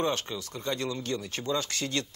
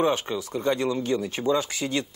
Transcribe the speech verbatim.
Чебурашка с крокодилом Геной. Чебурашка сидит